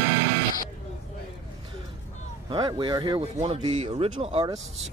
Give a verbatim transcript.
All right, we are here with one of the original artists